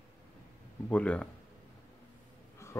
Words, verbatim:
более